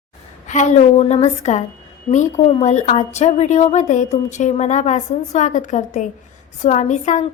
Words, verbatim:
Hello नमस्कार, मी कोमल आजच्या व्हिडिओमध्ये तुमचे मनापासून स्वागत करते. स्वामी सांग